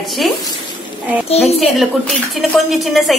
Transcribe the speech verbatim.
next ఇందులో కుట్టి చిన్న కొంచెం చిన్న సైజ్